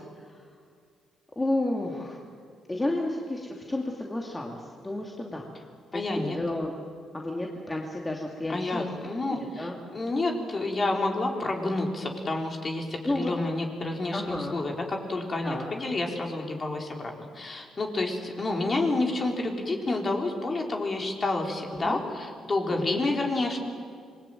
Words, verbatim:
О, я всё-таки в в чём-то соглашалась. Думаю, что да. То А есть, я нет. э а вы нет? Прям всегда жёсткие А я, решимости ну, были, да? нет, я могла прогнуться, потому что есть Ну вот определённые некоторые внешние ага. условия, да. Как только они Так. отходили, я сразу выгибалась обратно. Ну, то есть, ну, меня ни в чём переубедить не удалось. Более того, я считала всегда, долгое время, вернее, ш